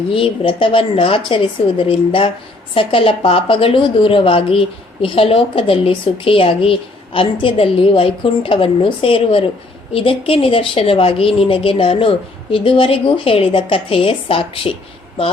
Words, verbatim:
ಈ ವ್ರತವನ್ನಾಚರಿಸುವುದರಿಂದ ಸಕಲ ಪಾಪಗಳೂ ದೂರವಾಗಿ ಇಹಲೋಕದಲ್ಲಿ ಸುಖಿಯಾಗಿ ಅಂತ್ಯದಲ್ಲಿ ವೈಕುಂಠವನ್ನು ಸೇರುವರು. ಇದಕ್ಕೆ ನಿದರ್ಶನವಾಗಿ ನಿನಗೆ ನಾನು ಇದುವರೆಗೂ ಹೇಳಿದ ಕಥೆಯೇ ಸಾಕ್ಷಿ.